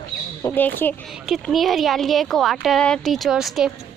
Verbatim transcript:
देखिए कितनी हरियाली है, क्वार्टर है टीचर्स के।